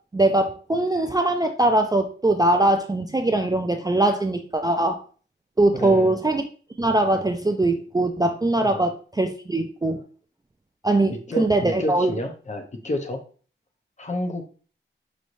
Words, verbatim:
내가 뽑는 사람에 따라서 또 나라 정책이랑 이런 게 달라지니까 또 더 그래. 살기 좋은 나라가 될 수도 있고 나쁜 나라가 될 수도 있고. 아니, 믿겨, 근데 내가, 얼- 믿겨지냐? 야, 믿겨져? 한국